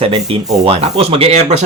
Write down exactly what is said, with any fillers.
seventeen oh one. Tapos mag-airbrush